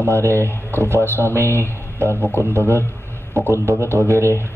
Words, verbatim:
हमारे कृपा स्वामी बाल मुकुंद भगत मुकुंद भगत वगैरह